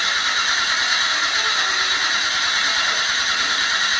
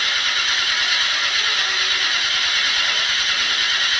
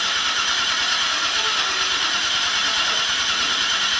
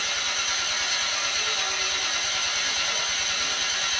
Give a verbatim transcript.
(no speech)